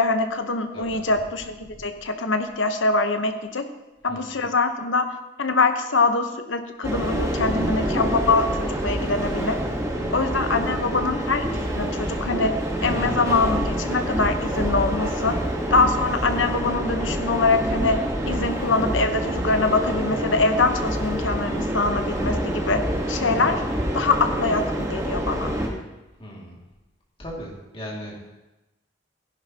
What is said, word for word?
hani kadın uyuyacak, duşa girecek, temel ihtiyaçları var, yemek yiyecek. Yani bu süre zarfında hani belki sağdığı sütle kadının kendini ya baba çocukla ilgilenebilir. O yüzden anne babanın her ikisinin çocuk hani emme zamanı geçene kadar izinli olması, daha sonra anne babanın dönüşümlü olarak hani izin kullanıp evde çocuklarına bakabilmesi ya da evden çalışma imkanlarını sağlanabilmesi gibi şeyler daha akla yatkın geliyor bana. Hmm. Tabii yani